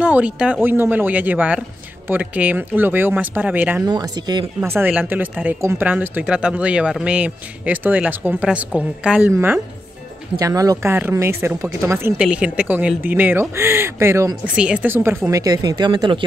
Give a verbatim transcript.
No, ahorita, hoy no me lo voy a llevar porque lo veo más para verano, así que más adelante lo estaré comprando. Estoy tratando de llevarme esto de las compras con calma, ya no alocarme, ser un poquito más inteligente con el dinero. Pero sí, este es un perfume que definitivamente lo quiero